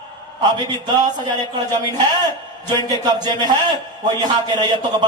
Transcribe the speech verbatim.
अभी भी दस हजार एकड़ जमीन है जो इनके कब्जे में है, वो यहाँ के रैयतों को